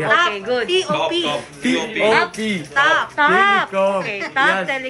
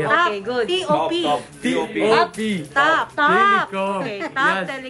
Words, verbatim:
Okay, good. T O P. T O P. Top. Top. Okay, top.